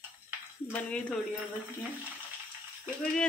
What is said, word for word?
बन गई, थोड़ी और बची है क्योंकि